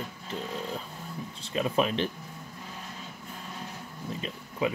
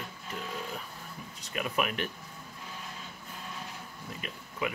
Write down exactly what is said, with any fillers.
Uh, just gotta find it. I got quite a